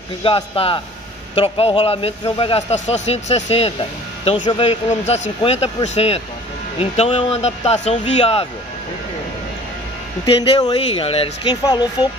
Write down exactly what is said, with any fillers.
que gastar, trocar o rolamento, o senhor vai gastar só cento e sessenta. Então o senhor vai economizar cinquenta por cento. Então é uma adaptação viável. Entendeu aí, galera? Quem falou foi o